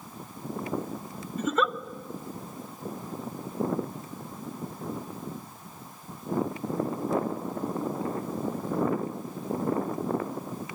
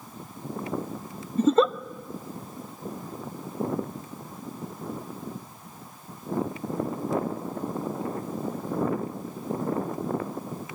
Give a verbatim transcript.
(no speech)